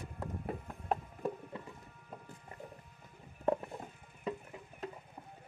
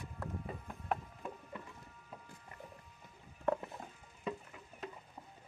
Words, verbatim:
(no speech)